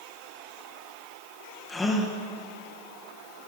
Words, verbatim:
(no speech)